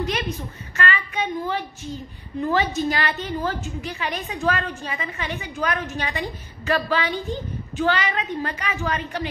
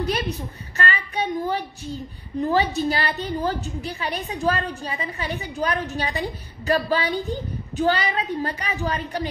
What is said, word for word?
deebisu kaaka nu wajjin nu wajji nyaatee nu wajji dhugee kaleessa Jawaar wajji nyaatanii kaleessa Jawaar wajji nyaatanii gabbaaniiti Jawaar irratti maqaa Jawaar hin qabne